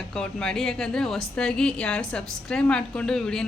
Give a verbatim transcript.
Checkout ಮಾಡಿ. ಯಾಕಂದರೆ ಹೊಸದಾಗಿ ಯಾರು ಸಬ್ಸ್ಕ್ರೈಬ್ ಮಾಡಿಕೊಂಡು ವಿಡಿಯೋ